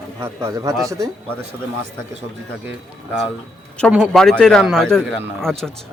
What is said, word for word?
ভাত পাওয়া যায়। ভাতের সাথে ভাতের সাথে মাছ থাকে, সবজি থাকে, ডাল, সব বাড়িতেই রান্না হয়। আচ্ছা আচ্ছা।